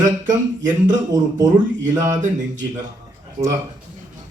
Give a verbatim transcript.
இரக்கம் என்ற ஒரு பொருள் இல்லாத நெஞ்சினர்.